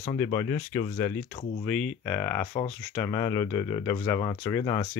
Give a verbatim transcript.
des bonus que vous allez trouver euh, à force justement là, de, de, de vous aventurer dans ces